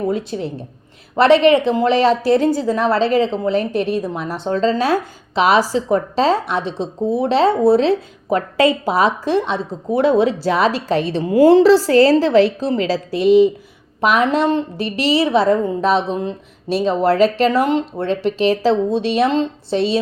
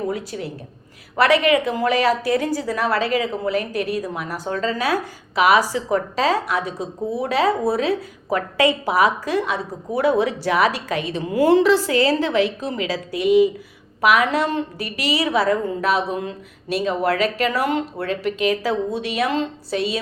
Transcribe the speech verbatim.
ஒழிச்சு வைங்க. வடகிழக்கு மூலையாக தெரிஞ்சுதுன்னா வடகிழக்கு மூலைன்னு தெரியுதுமா. நான் சொல்கிறேன்னா காசு கொட்டை, அதுக்கு கூட ஒரு கொட்டை பாக்கு, அதுக்கு கூட ஒரு ஜாதிக்காய், இது மூன்று சேர்ந்து வைக்கும் இடத்தில் பணம் திடீர் வரவு உண்டாகும். நீங்கள் உழைக்கணும், உழைப்புக்கேற்ற ஊதியம் செய்யும்